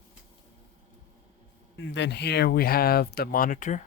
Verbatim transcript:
And then here we have the monitor.